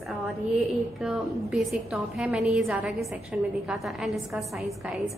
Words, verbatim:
और ये एक बेसिक टॉप है, मैंने ये ज़ारा के सेक्शन में देखा था एंड इसका साइज़ गाइज